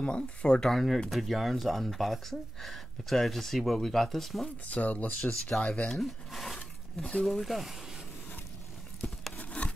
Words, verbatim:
month for Darn Good Yarns unboxing. I'm excited to see what we got this month, so let's just dive in and see what we got.